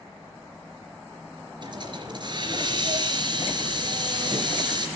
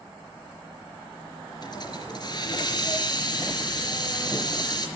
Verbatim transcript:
(no speech)